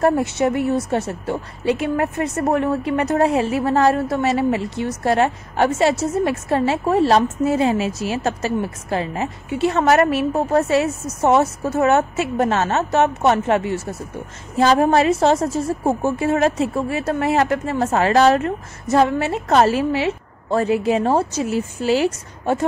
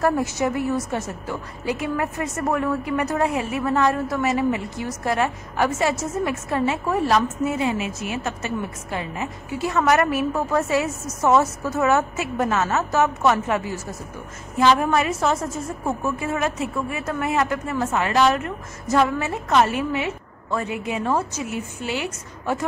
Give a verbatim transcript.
का मिक्सचर भी यूज़ कर सकते हो, लेकिन मैं फिर से बोलूँगी कि मैं थोड़ा हेल्दी बना रही हूँ तो मैंने मिल्क यूज़ करा है। अब इसे अच्छे से मिक्स करना है, कोई लम्प्स नहीं रहने चाहिए तब तक मिक्स करना है, क्योंकि हमारा मेन पर्पस है इस सॉस को थोड़ा थिक बनाना। तो आप कॉर्नफ्लावर भी यूज़ कर सकते हो। यहाँ पे हमारी सॉस अच्छे से कुक होकर थोड़ा थिक हो गई, तो मैं यहाँ पे अपने मसाले डाल रही हूँ, जहाँ पे मैंने काली मिर्च, ऑरिगेनो, चिली फ्लेक्स और